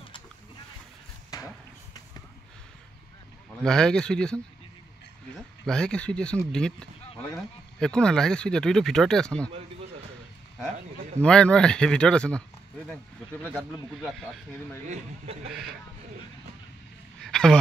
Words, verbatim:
লাহেকৈ চুই দিয়াচোন লাহেকৈ চুই দিয়াচোন ডিঙিত একো নহয় লাহেকৈ চুই দিয়া তুমিতো ভিতৰতে আছা ন নোৱাৰে নোৱাৰে সেই ভিতৰত আছে ন